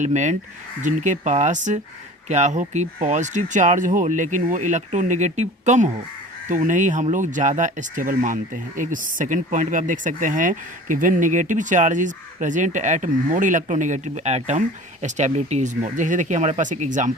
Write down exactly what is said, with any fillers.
Element जिनके पास क्या हो कि पॉजिटिव चार्ज हो लेकिन वो इलेक्ट्रोनेगेटिव कम हो, तो उन्हें हम लोग ज़्यादा स्टेबल मानते हैं। एक सेकंड पॉइंट पे आप देख सकते हैं कि when negative charge is present at more electronegative atom stability is more. जैसे देखिए हमारे पास एक एग्जांपल